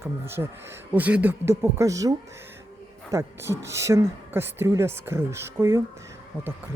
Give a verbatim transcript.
Вже, вже допокажу. Так, кітчен, кастрюля з кришкою. Отак